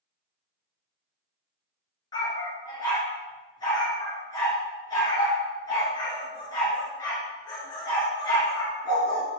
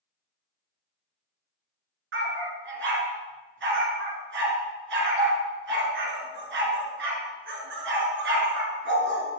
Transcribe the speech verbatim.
(no speech)